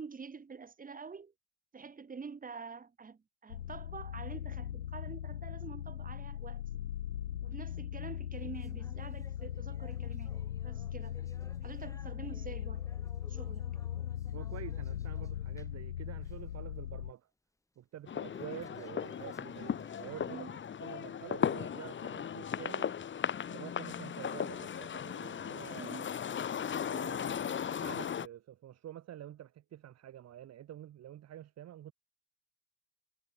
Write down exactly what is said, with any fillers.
creative في الأسئلة أوي، في حتة إن أنت هت هتطبّق على اللي أنت خدته، القاعدة اللي أنت خدتها لازم هتطبّق عليها وقتي، وفي نفس الكلام في الكلمات، بيساعدك في تذكُّر الكلمات، بس كده. حضرتك بتستخدمه إزاي برضه في شغلك؟ هو كويس، أنا باشتغل برضه في حاجات زي كده، أنا شغلي متعلق بالبرمجة وكتابة أكواد في مشروع مثلًا لو أنت محتاج تفهم حاجة معيّنة، يعني أنت ممكن لو أنت حاجة مش فاهمها ممكن